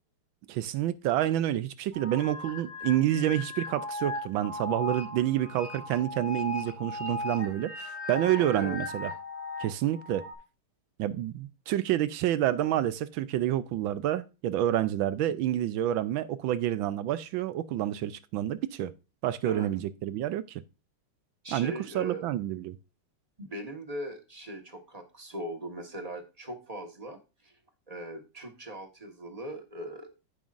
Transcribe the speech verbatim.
Kesinlikle aynen öyle. Hiçbir şekilde benim okulun İngilizceme hiçbir katkısı yoktu. Ben sabahları deli gibi kalkar kendi kendime İngilizce konuşurdum falan böyle. Ben öyle öğrendim mesela. Kesinlikle. Ya Türkiye'deki şeylerde maalesef Türkiye'deki okullarda ya da öğrencilerde İngilizce öğrenme okula girdiğinde başlıyor. Okuldan dışarı çıktığında bitiyor. Başka Evet. öğrenebilecekleri bir yer yok ki. Ancak Şey, kurslarla e, falan gidebiliyor. benim de şey çok katkısı oldu. Mesela çok fazla e, Türkçe altyazılı